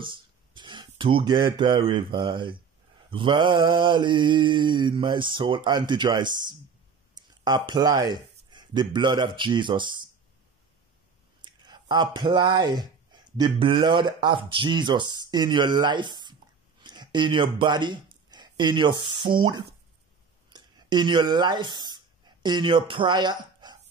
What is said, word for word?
to get a revival in my soul. Auntie Joyce, apply the blood of Jesus. Apply the blood of Jesus in your life, in your body, in your food, in your life, in your prayer.